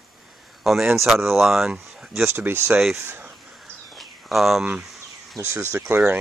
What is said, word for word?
on the inside of the line just to be safe. Um, this is the clearing.